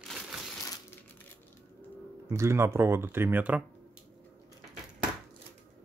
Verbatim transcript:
Длина провода три метра.